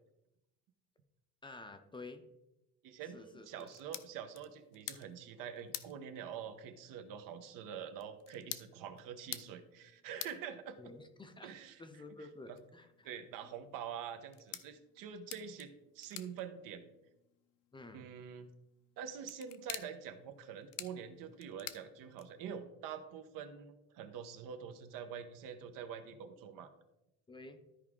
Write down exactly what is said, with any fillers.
啊，对，以前是是是，小时候，小时候就你就很期待，哎，过年了哦，可以吃很多好吃的，然后可以一直狂喝汽水，嗯，是是是那是，对，拿红包啊，这样子，这就这一些兴奋点，嗯嗯，但是现在来讲，我可能过年就对我来讲，就好像因为我大部分很多时候都是在外，现在都在外地工作嘛，对，